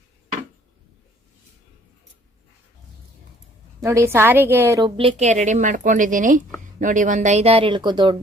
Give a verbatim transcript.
ನೋಡಿ ಸಾರಿಗೆ ರುಬ್ಲಿಕ್ಕೆ ರೆಡಿ ಮಾಡ್ಕೊಂಡಿದ್ದೀನಿ. ನೋಡಿ ಒಂದು ಐದಾರು ಇಳ್ಕು ದೊಡ್ಡ